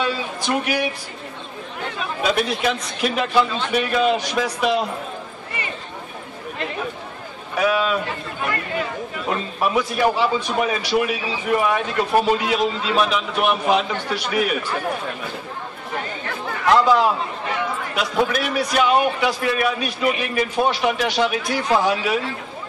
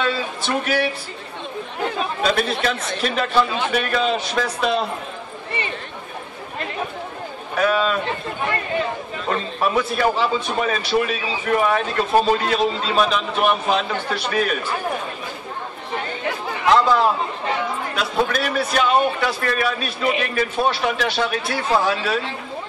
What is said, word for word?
zugeht. Da bin ich ganz Kinderkrankenpfleger, Schwester. Äh, und man muss sich auch ab und zu mal entschuldigen für einige Formulierungen, die man dann so am Verhandlungstisch wählt. Aber das Problem ist ja auch, dass wir ja nicht nur gegen den Vorstand der Charité verhandeln,